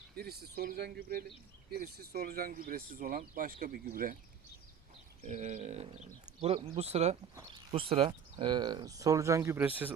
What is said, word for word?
Birisi solucan gübreli, birisi solucan gübresiz olan başka bir gübre. Ee, bu, bu sıra bu sıra e, solucan gübresiz